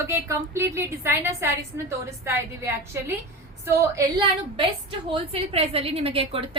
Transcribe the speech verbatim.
Okay, completely designer saris ನ ತೋರಿಸ್ತಾ ಇದೀವಿ ಆಕ್ಚುಲಿ. ಸೊ ಎಲ್ಲಾನು ಬೆಸ್ಟ್ ಹೋಲ್ಸೇಲ್ ಪ್ರೈಸ್ ಅಲ್ಲಿ ನಿಮಗೆ ಕೊಡ್ತಾ